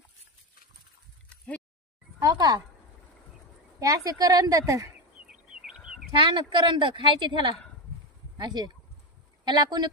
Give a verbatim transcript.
हो का हे असे करंद तर छान करंद खायचे त्याला असे ह्याला कोणी